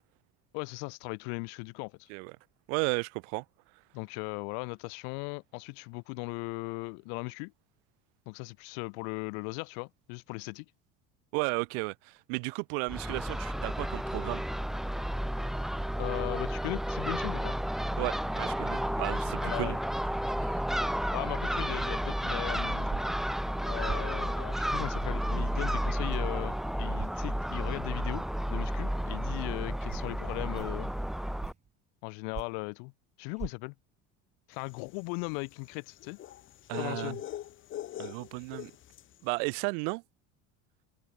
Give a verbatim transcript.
Ouais, c'est ça, ça travaille tous les muscles du corps en fait. Ok, ouais. Ouais, ouais, je comprends. Donc euh, voilà, natation. Ensuite, je suis beaucoup dans le dans la muscu. Donc ça, c'est plus euh, pour le, le loisir, tu vois, juste pour l'esthétique. Ouais, ok, ouais. Mais du coup, pour la musculation, tu t'as quoi comme programme? Euh, bah, tu connais Team Building? Ouais, je connais. Bah, c'est plus connu. Ah, ma copine, elle, en fait, euh, je sais plus comment ça s'appelle. Il donne des conseils, euh, et il, tu sais, il regarde des vidéos de muscu et il dit euh, quels sont les problèmes euh, en général euh, et tout. Je sais plus comment il s'appelle. C'est un gros bonhomme avec une crête, tu sais? Comme un Euh, ancien. un gros bonhomme. Bah, et ça, non?